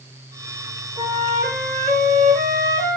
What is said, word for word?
(no speech)